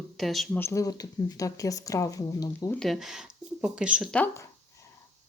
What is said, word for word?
тут теж, можливо, тут не так яскраво воно буде. Ну, поки що так.